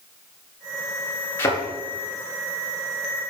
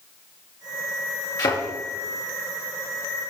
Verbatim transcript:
(no speech)